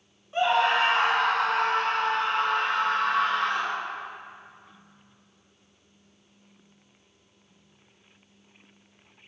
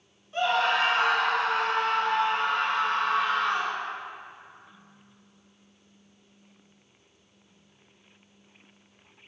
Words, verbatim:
(no speech)